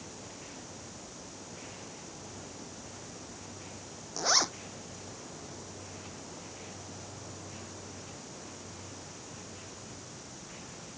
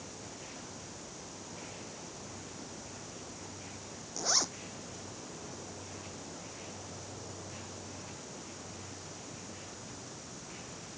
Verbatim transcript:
(no speech)